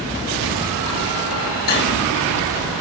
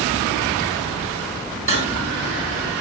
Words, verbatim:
(no speech)